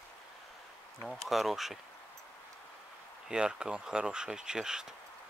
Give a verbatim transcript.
Ну, хороший. Ярко он хороший чешет.